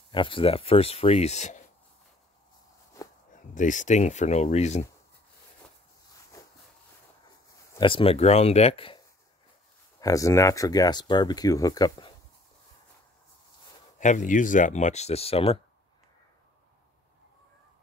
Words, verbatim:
After that first freeze, they sting for no reason. That's my ground deck. Has a natural gas barbecue hookup. Haven't used that much this summer.